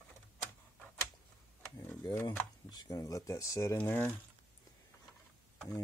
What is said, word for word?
There we go. I'm just going to let that set in there.